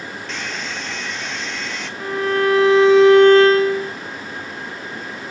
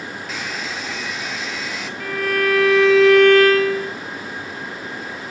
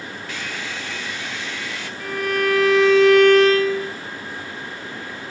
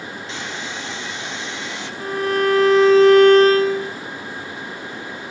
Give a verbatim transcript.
(no speech)